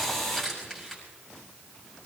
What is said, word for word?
(no speech)